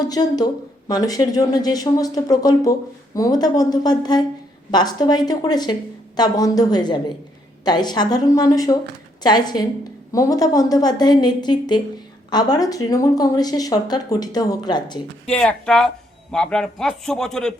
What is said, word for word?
পর্যন্ত মানুষের জন্য যে সমস্ত প্রকল্প মমতা বন্দ্যোপাধ্যায় বাস্তবায়িত করেছেন তা বন্ধ হয়ে যাবে। তাই সাধারণ মানুষও চাইছেন মমতা বন্দ্যোপাধ্যায়ের নেতৃত্বে আবারও তৃণমূল কংগ্রেসের সরকার গঠিত হোক রাজ্যে। একটা আপনার পাঁচশো বছরের